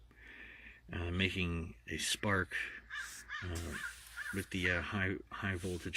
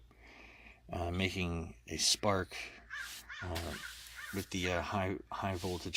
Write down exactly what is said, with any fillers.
uh, making a spark uh, with the uh, high high voltage